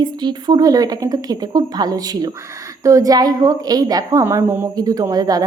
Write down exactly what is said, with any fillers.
Street food হলেও এটা কিন্তু খেতে খুব ভালো ছিল। তো যাই হোক, এই দেখো আমার মোমো কিন্তু তোমাদের দাদা